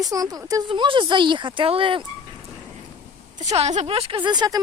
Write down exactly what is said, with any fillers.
Ти зможеш заїхати, але... Ти що, не забудеш залишати